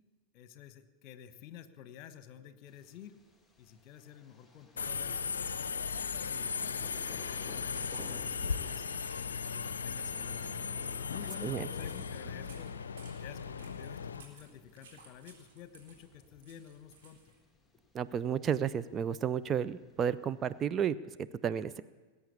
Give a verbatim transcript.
Eso es, que definas prioridades, hacia dónde quieres ir, y si quieres ser el mejor contador de las cosas, muy buen consejo, te agradezco que hayas compartido esto, fue muy gratificante para mí. Pues cuídate mucho, que estés bien, nos vemos pronto. No, pues muchas gracias. Me gustó mucho el poder compartirlo y pues que tú también estés.